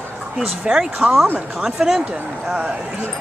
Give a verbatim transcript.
He's very calm and confident, and uh, he